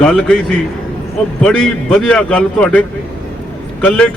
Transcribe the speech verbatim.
ਗੱਲ ਕਹੀ ਸੀ ਉਹ ਬੜੀ ਵਧੀਆ ਗੱਲ ਤੁਹਾਡੇ ਕੱਲੇ